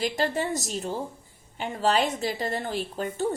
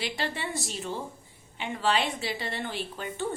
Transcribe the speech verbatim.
greater than zero and y is greater than or equal to